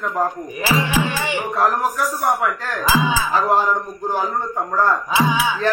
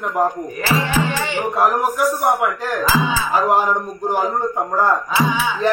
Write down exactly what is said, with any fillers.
బాపు నువ్వు కాలు మొక్కద్దు బాపు అంటే అగవానడు ముగ్గురు అల్లుడు తమ్ముడా